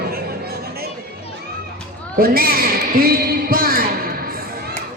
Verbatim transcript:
Connect, quick punch.